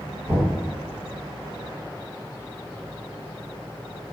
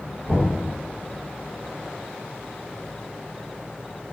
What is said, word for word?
(no speech)